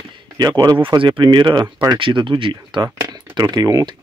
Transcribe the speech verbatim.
E agora eu vou fazer a primeira partida do dia, tá? Troquei ontem,